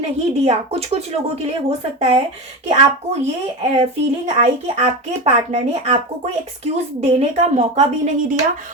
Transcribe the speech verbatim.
नहीं दिया। कुछ कुछ लोगों के लिए हो सकता है कि आपको ये फीलिंग आई कि आपके पार्टनर ने आपको कोई एक्सक्यूज देने का मौका भी नहीं दिया